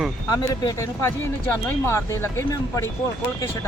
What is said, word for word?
ਆ ਮੇਰੇ ਬੇਟੇ ਨੂੰ ਭਾਜੀ ਇਹਨੇ ਜਾਨੋਂ ਹੀ ਮਾਰਦੇ ਲੱਗੇ। ਮੈਂ ਬੜੀ ਘੋਲ ਘੋਲ ਕੇ ਛਡਾ